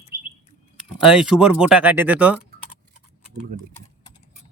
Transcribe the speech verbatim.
এই শুভর বোটা কাটে দে তো।